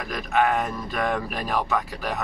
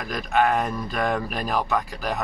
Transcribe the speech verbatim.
and um, they're now back at their home.